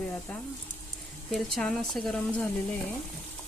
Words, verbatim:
आता तेल छान असं गरम झालेलं आहे.